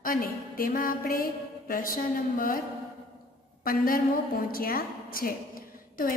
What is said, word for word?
અને તેમાં આપણે પ્રશ્ન નંબર પંદરમો પહોંચ્યા છે। તો